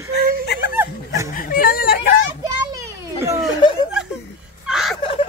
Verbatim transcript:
Mira la cara.